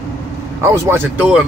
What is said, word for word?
I was watching Thor